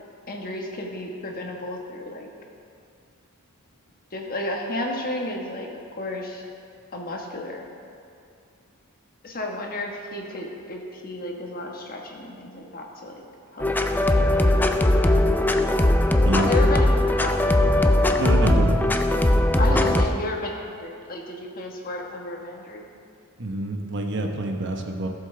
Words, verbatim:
injuries could be preventable through like, diff like a hamstring is like, of course, a muscular. So I wonder if he could, if he like does a lot of stretching and things like that to like help. Like, yeah, playing basketball.